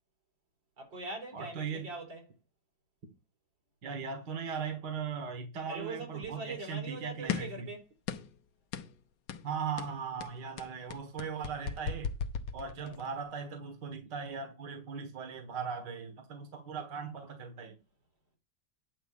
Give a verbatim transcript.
आपको याद है और तो क्लाइमेक्स ये में क्या होता है? यार याद तो नहीं आ रहा है पर इतना अरे मालूम वो है सब पर पुलिस बहुत वाले जमा एक्शन नहीं थी हो क्या जाते उसके क्लाइमेक्स घर में। पे? हाँ हाँ हाँ हाँ, याद आ गया, वो सोए वाला रहता है और जब बाहर आता है तब उसको दिखता है यार पूरे पुलिस वाले बाहर आ गए, मतलब उसका पूरा कांड पता चलता है।